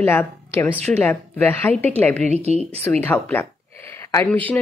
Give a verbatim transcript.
Lab, chemistry lab व hi tech library की सुविधा उपलब्ध। एडमिशन